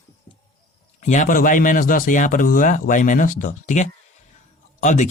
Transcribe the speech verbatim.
यहाँ पर y minus दस, यहाँ पर हुआ y माइनस दस। ठीक है, अब देखिए